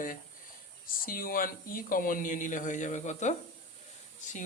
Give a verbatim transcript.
C one E common নিয়ে নিলে হয়ে যাবে কত সি